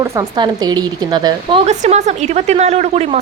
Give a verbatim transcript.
സംസ്ഥാനം തേടിയിരിക്കുന്നത്. ഓഗസ്റ്റ് മാസം ഇരുപത്തിനാലോടുകൂടി